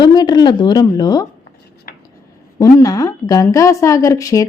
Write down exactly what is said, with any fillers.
కిలోమీటర్ల దూరంలో ఉన్న గంగాసాగర్ క్షేత్రం